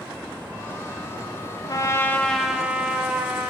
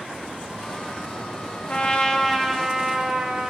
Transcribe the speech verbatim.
(no speech)